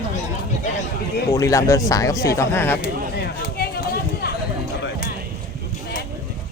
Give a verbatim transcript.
บุรีรัมย์เดินสายกับสี่ต่อห้าครับ